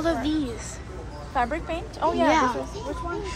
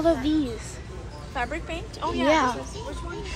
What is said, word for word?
All of these. Fabric paint? Oh yeah. Yeah. Which one?